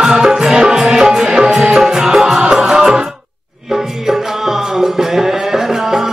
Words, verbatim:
(no speech)